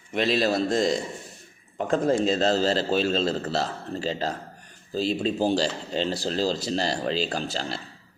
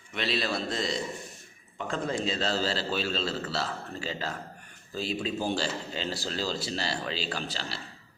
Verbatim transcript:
வெளியில் வந்து பக்கத்தில் இங்கே ஏதாவது வேறு கோயில்கள் இருக்குதான்னு கேட்டால் இப்படி போங்க என்ன சொல்லி ஒரு சின்ன வழியை காமிச்சாங்க.